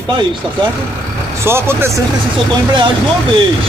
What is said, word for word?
Tá isso, tá certo? Só acontecendo que você soltou a embreagem de uma vez.